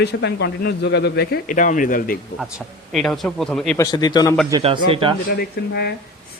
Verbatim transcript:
এর সাথে আমি কন্টিনিউয়াস যোগাযোগ রেখে এটাও আমি রেজাল্ট দেখব। আচ্ছা, এটা হচ্ছে প্রথম। এই পাশে দ্বিতীয় নাম্বার যেটা আছে এটা যেটা দেখছেন ভাই